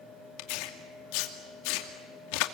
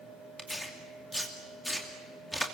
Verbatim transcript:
(no speech)